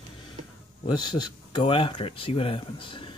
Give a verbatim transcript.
Let's just go after it, see what happens.